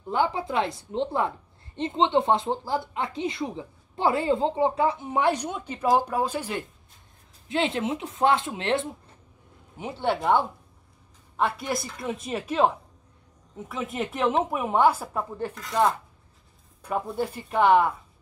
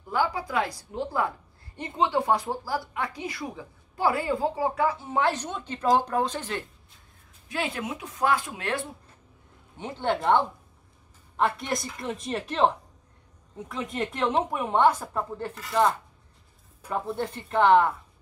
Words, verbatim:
lá para trás, no outro lado. Enquanto eu faço o outro lado, aqui enxuga. Porém, eu vou colocar mais um aqui para vocês verem. Gente, é muito fácil mesmo. Muito legal. Aqui esse cantinho aqui, ó. Um cantinho aqui eu não ponho massa para poder ficar... Para poder ficar